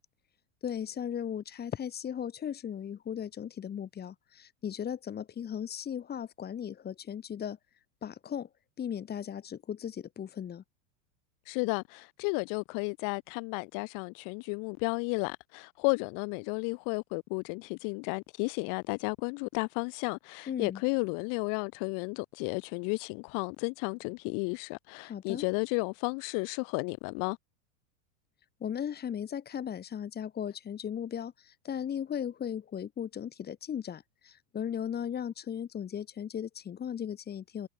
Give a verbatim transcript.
对，像任务拆太细后，确实容易忽略整体的目标。你觉得怎么平衡细化管理和全局的把控，避免大家只顾自己的部分呢？是的，这个就可以在看板加上全局目标一览，或者呢每周例会回顾整体进展，提醒呀大家关注大方向，也嗯，可以轮流让成员总结全局情况，增强整体意识。好的。你觉得这种方式适合你们吗？我们还没在开板上加过全局目标，但例会会回顾整体的进展，轮流呢让成员总结全局的情况，这个建议挺有